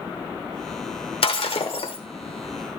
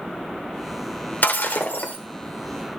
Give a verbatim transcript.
(no speech)